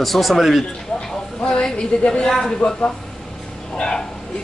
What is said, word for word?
De toute façon, ça va aller vite. Ouais, ouais, mais il est derrière, je ne le vois pas.